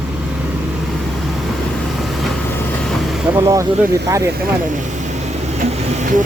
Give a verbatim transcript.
แล้วมารอดูด้วยดิปลาเด็ดกันมาเลยเนี่ยจุด